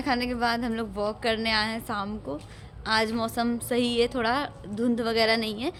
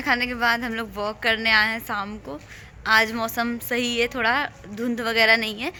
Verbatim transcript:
खाने के बाद हम लोग वॉक करने आए हैं शाम को। आज मौसम सही है, थोड़ा धुंध वगैरह नहीं है,